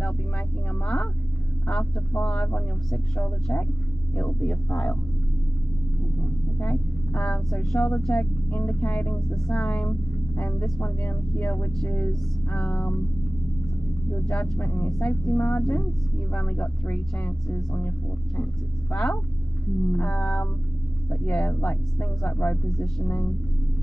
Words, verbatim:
They'll be making a mark. After five on your six shoulder check, it will be a fail. Okay, um, so shoulder check indicating is the same, and this one down here, which is um, your judgment and your safety margins, you've only got three chances. On your fourth chance it's a fail. Mm. Um, but yeah, like things like road positioning,